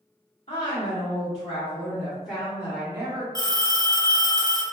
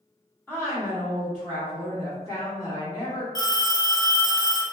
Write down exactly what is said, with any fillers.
I'm an old traveler and have found that I never